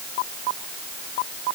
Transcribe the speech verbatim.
(no speech)